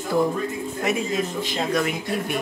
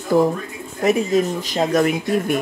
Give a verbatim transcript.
to pwede din siya gawing T V.